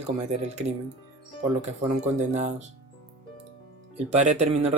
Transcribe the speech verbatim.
cometer el crimen, por lo que fueron condenados. El padre terminó